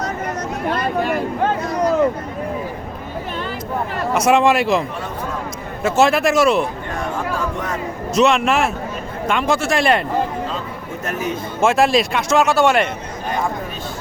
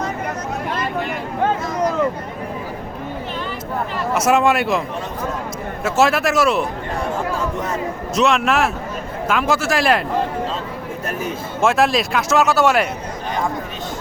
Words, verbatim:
আসসালামু আলাইকুম। কয় দাঁতের গরু? জোয়ান না? দাম কত চাইলেন? পঁয়তাল্লিশ। কাস্টমার কত বলে?